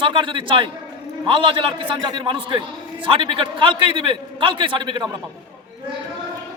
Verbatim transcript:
সরকার যদি চায় মালদা জেলার কিষাণ জাতির মানুষকে সার্টিফিকেট কালকেই দিবে, কালকেই সার্টিফিকেট আমরা পাবো।